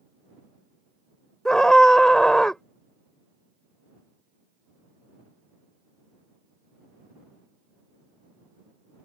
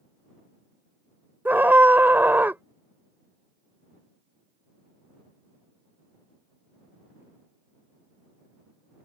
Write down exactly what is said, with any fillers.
(no speech)